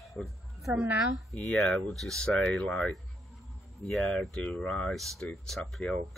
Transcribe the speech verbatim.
From now? Yeah, we'll just say like, yeah, do rice, do tapioca,